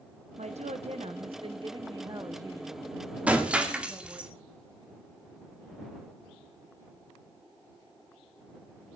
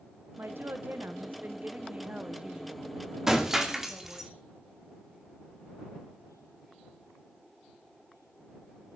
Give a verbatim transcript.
Majority na msengeni hao hivi.